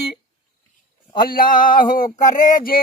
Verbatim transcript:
અલ્લાહ કરે જે